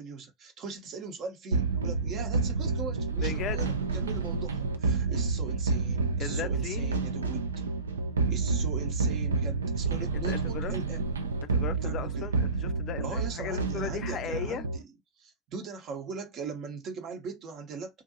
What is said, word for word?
يوسف تخش تسالهم سؤال فيه يقول لك يا ذاتس ا جود كويستشن بجد كمل الموضوع السو انسين السو انسين يا دود السو انسين بجد اسمه انت انت جربت انت جربت ده اصلا انت شفت ده الحاجه اللي دي حقيقيه دود انا هقول لك لما تيجي معايا البيت وعندي اللابتوب